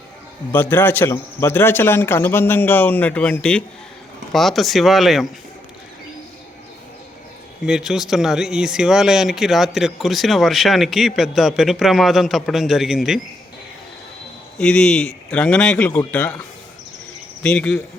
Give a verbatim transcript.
భద్రాచలం భద్రాచలానికి అనుబంధంగా ఉన్నటువంటి పాత శివాలయం మీరు చూస్తున్నారు. ఈ శివాలయానికి రాత్రి కురిసిన వర్షానికి పెద్ద పెను ప్రమాదం తప్పడం జరిగింది. ఇది రంగనాయకుల గుట్ట. దీనికి